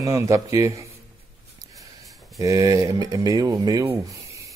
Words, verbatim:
Não, tá, porque é, é meio, meio